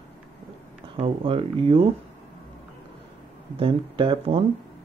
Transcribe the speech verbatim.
how are you, then tap on